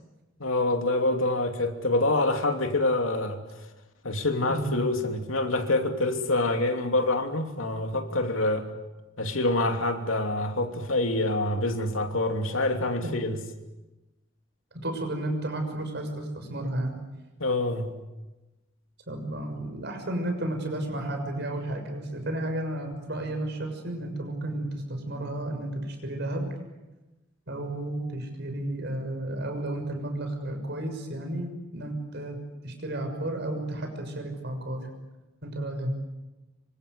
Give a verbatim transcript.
اه والله برضه أنا كنت بدور على حد كده هشيل معاه الفلوس. يعني في مبلغ كده كنت لسه جاي من بره عامله، فبفكر أشيله مع حد أحطه في أي بيزنس عقار، مش عارف أعمل فيه إيه لسه. انت تقصد ان انت معاك فلوس عايز تستثمرها يعني؟ اه. طب الأحسن إن أنت ما تشيلهاش مع حد، دي أول حاجة. بس تاني حاجة أنا في رأيي أنا الشخصي إن أنت ممكن تستثمرها إن أنت تشتري ذهب، أو تشتري آه، أو لو أنت المبلغ كويس يعني إنك ت- تشتري عقار، أو أنت حتى تشارك في عقار. أنت رأيك إيه؟